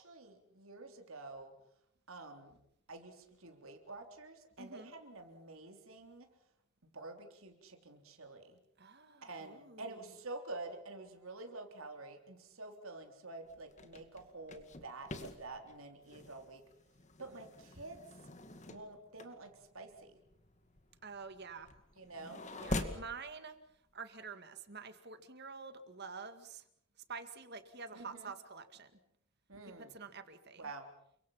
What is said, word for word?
Actually, years ago, um, I used to do Weight Watchers, and mm-hmm. they had an amazing barbecue chicken chili. Oh. And and it was so good, and it was really low calorie and so filling. So I'd like make a whole batch of that and then eat it all week. But my kids won't, they don't like spicy. Oh yeah. You know? Yeah. Mine are hit or miss. My fourteen year old loves spicy. Like he has a hot mm-hmm. sauce collection. Mm. He puts it on everything. Wow.